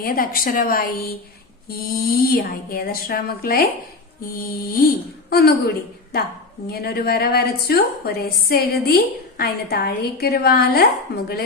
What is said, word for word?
ഏതക്ഷരമായി? ഈ ആയി. ഏതക്ഷര മക്കളെ? ഈ. ഒന്നുകൂടി ദാ ഇങ്ങനൊരു വര വരച്ചു, ഒരു എസ് എഴുതി, അതിന് താഴേക്കൊരു വാല്, മുകളിൽ